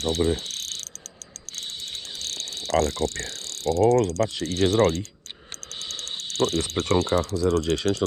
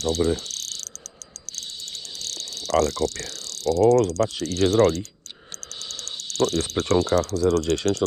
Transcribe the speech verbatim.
Dobry. Ale kopie. O, zobaczcie, idzie z roli. No jest plecionka zero dziesięć. No